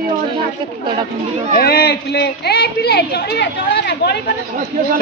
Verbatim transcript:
ए पिले ए पिले चोरी है चोरा ना गोली पर